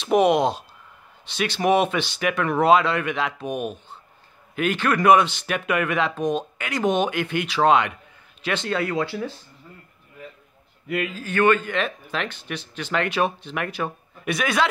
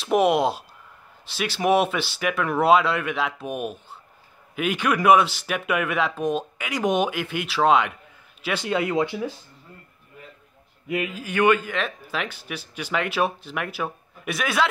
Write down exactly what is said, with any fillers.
more. Six more for stepping right over that ball. He could not have stepped over that ball anymore if he tried. Jesse, are you watching this? Mm-hmm. Yeah. You, you were, yeah, thanks. Just, just making sure. Just making sure. Is, is that